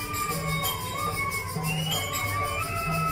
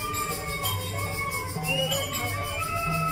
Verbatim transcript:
(no speech)